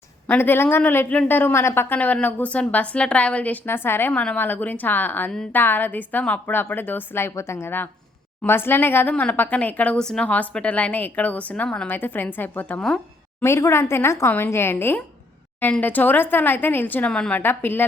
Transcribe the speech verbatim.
మన తెలంగాణలో ఎట్లుంటారు, మన పక్కన ఎవరైనా కూర్చొని బస్సులో ట్రావెల్ చేసినా సరే మనం వాళ్ళ గురించి అంతా ఆరాధిస్తాం, అప్పుడప్పుడే దోస్తులు అయిపోతాం కదా. బస్సులోనే కాదు, మన పక్కన ఎక్కడ కూర్చున్నా, హాస్పిటల్ అయినా ఎక్కడ కూర్చున్నా మనమైతే ఫ్రెండ్స్ అయిపోతాము. మీరు కూడా అంతేనా? కామెంట్ చేయండి. అండ్ చౌరస్తాలో అయితే నిల్చున్నాం అనమాట. పిల్లలు